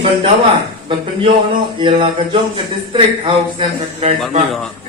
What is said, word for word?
Bandawan, Bantunyong, no, ilang kajong ka district house and secretary pa.